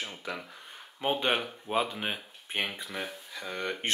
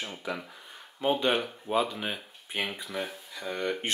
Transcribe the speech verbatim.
ten model ładny, piękny i